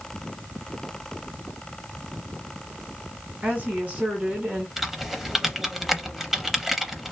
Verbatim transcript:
As he asserted, and